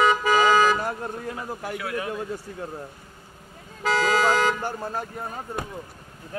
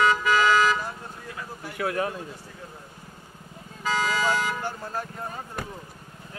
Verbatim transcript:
कर रही है, मैं तो जबरदस्ती कर रहा है। दो बार तीन बार मना किया ना तेरे को।